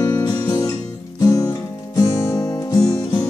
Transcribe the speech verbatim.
(no speech)